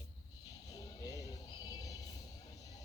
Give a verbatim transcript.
Okay.